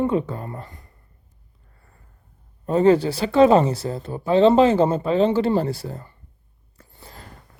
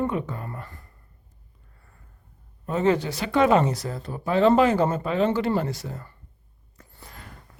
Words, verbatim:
걸까 아마. 어, 이게 이제 색깔 방이 있어요. 또 빨간 방에 가면 빨간 그림만 있어요.